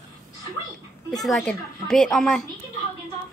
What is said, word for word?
This is like a bit on my